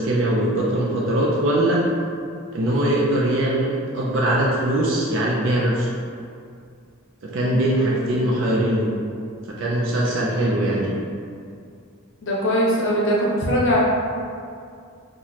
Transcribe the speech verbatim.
كيمياوي ويبطل مخدرات، ولا ان هو يقدر يعمل اكبر عدد فلوس يعالج بيها نفسه. فكان بين حاجتين محيرينه، فكان مسلسل حلو يعني. ده كويس أوي، ده كنت بتتفرج